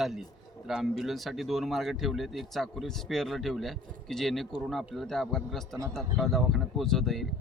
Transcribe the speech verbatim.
झाली तर ॲम्ब्युलन्ससाठी दोन मार्ग ठेवलेत, एक चाकुरी स्पेअरला ठेवल्या की जेणेकरून आपल्याला त्या अपघातग्रस्तांना तात्काळ दवाखान्यात पोहोचवता येईल.